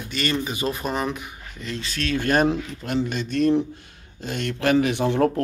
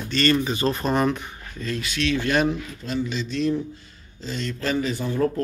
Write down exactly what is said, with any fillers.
L'E D I M des offrandes, et ici ils viennent, ils prennent les dîmes, ils prennent les enveloppes